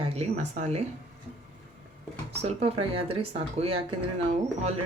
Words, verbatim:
ಆಗಲಿ ಮಸಾಲೆ ಸ್ವಲ್ಪ ಫ್ರೈ ಆದರೆ ಸಾಕು, ಯಾಕೆಂದರೆ ನಾವು ಆಲ್ರೆಡಿ